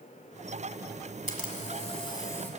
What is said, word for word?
(no speech)